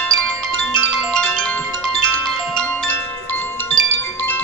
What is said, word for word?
(no speech)